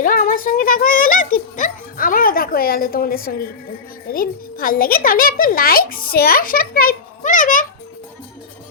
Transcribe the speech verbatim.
আমার সঙ্গে দেখা হয়ে গেল কীর্তন, আমারও দেখা হয়ে গেল তোমাদের সঙ্গে কীর্তন। যদি ভালো লাগে তাহলে একটা লাইক, শেয়ার, সাবস্ক্রাইব করে দেবে।